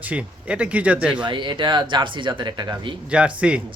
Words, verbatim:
এটা কি জাতের ভাই? এটা জার্সি জাতের একটা গাভী। জার্সি